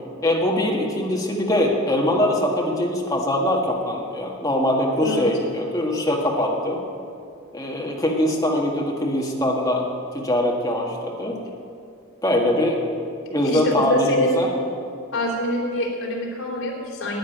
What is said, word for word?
E, bu bir. İkincisi bir de elmaları satabileceğimiz pazarlar kapandı. Yani normalde Rusya'ya gidiyordu. Rusya kapattı. E, Kırgızistan'a gidiyordu. Kırgızistan'da ticaret yavaşladı. Böyle bir biz de işte tarihimize... Azminin bir önemi kalmıyor ki sanki.